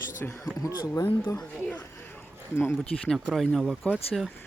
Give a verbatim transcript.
Гуцуленда, мабуть, їхня крайня локація.